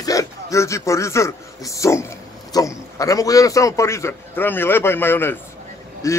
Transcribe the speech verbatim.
Jedi parizer, som, som. A ne mogu jednostavno parizer, treba mi leba i majonez.